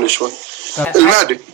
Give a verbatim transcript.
شوي المعدة